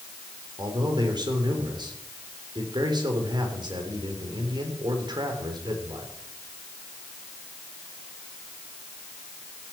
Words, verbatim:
Although they are so numerous, it very seldom happens that either the Indian or the trapper is bitten by it.